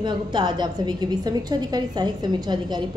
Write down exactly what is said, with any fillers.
गुप्ता आज आप सभी के बीच समीक्षा अधिकारी, सहायक समीक्षा अधिकारी